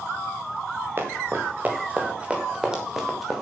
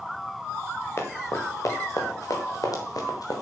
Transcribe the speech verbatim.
(no speech)